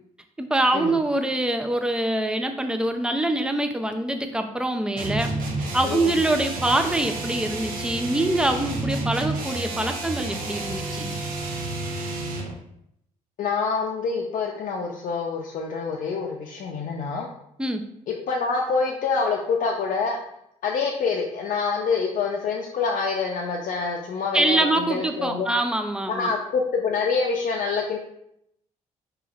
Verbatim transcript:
இப்ப அவங்க ம். ஒரு ஒரு என்ன பண்றது? ஒரு நல்ல நிலைமைக்கு வந்ததுக்கு அப்புறம் மேல, அவங்களுடைய பார்வை எப்படி இருந்துச்சு? நீங்க அவங்க கூட பழகக்கூடிய பழக்கங்கள் எப்படி இருந்துச்சு? நான் வந்து இப்ப வரைக்கும் நான் ஒரு சொ ஒரு சொல்ற ஒரே ஒரு விஷயம் என்னன்னா, ம். இப்ப நான் போயிட்டு அவள கூட்டா கூட, அதே பேரு. நான் வந்து இப்ப வந்து ஃப்ரெண்ட்ஸ்குள்ள ஹாய் நம்ம ச சும்மா வெளிய செல்லமா கிண்டல் கூப்ட்டுப்போம். ஆமாமா, ஆ ஆமா. கூப்ட்டு இப்ப நெறைய விஷயம் நல்லா கிண்டல்